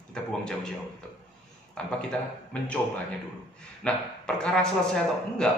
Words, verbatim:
Kita buang jauh-jauh, tanpa kita mencobanya dulu. Nah, perkara selesai atau enggak